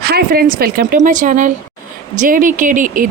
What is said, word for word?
Hi friends, welcome to my channel. జేడీకేడీ